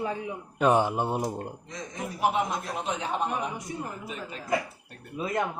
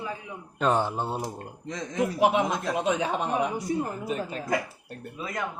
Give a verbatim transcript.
লাগিল অ লব লব তো কথা মাছ তো দেখা বাঙালা লৈ যাম